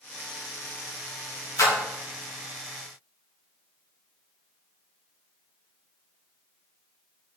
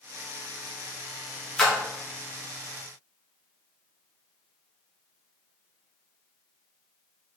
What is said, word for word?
(no speech)